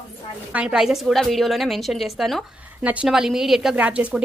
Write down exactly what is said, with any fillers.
And prices కూడా వీడియోలోనే mention చేస్తాను. నచ్చిన వాళ్ళు ఇమీడియట్గా గ్రాబ్ చేసుకోండి.